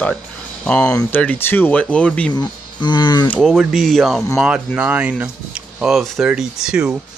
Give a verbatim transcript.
thought. Um, thirty-two. What what would be um, what would be uh, mod nine of thirty-two?